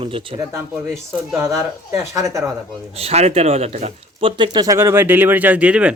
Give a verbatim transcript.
এটার দাম পড়বে চোদ্দ হাজার সাড়ে তেরো হাজার পড়বে সাড়ে তেরো হাজার টাকা। প্রত্যেকটা ছাগলের ভাই ডেলিভারি চার্জ দিয়ে দেবেন?